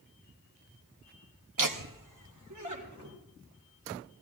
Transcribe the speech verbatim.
(no speech)